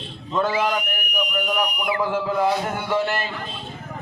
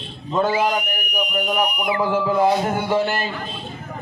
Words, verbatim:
గురజాల నియోజక ప్రజల కుటుంబ సభ్యుల ఆశీస్సులతోనే